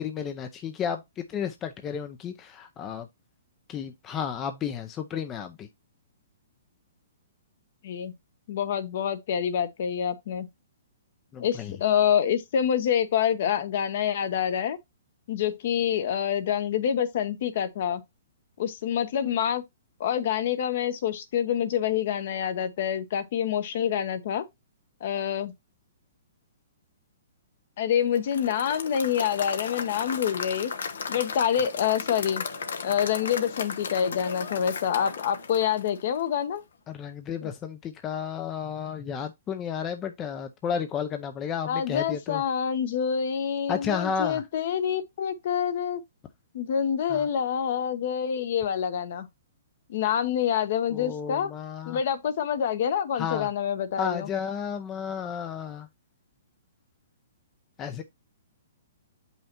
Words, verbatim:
Category में लेना चाहिए कि आप इतनी रिस्पेक्ट करें उनकी, आ, कि हाँ आप भी हैं, सुप्रीम है आप भी। जी, बहुत बहुत प्यारी बात कही है आपने। इस भाई। अ, इससे मुझे एक और गा, गाना याद आ रहा है, जो कि अ, रंग दे बसंती का था। उस मतलब माँ और गाने का मैं सोचती हूँ तो मुझे वही गाना याद आता है, काफी इमोशनल गाना था। आ, अरे मुझे नाम नहीं याद आ रहा, मैं नाम भूल गई। बट तारे, सॉरी, रंग दे बसंती का एक गाना था वैसा। आप आपको याद है क्या वो गाना? रंग दे बसंती का याद तो नहीं आ रहा है, बट थोड़ा रिकॉल करना पड़ेगा, आपने कह आजा दिया तो। सांझ हुई अच्छा मुझे हाँ। तेरी फिक्र हाँ। धुंधला गई, ये वाला गाना। नाम नहीं याद है मुझे ओ इसका। माँ। बट आपको समझ आ गया ना कौन सा हाँ। गाना मैं बता रही हूँ? आजा माँ, ऐसे।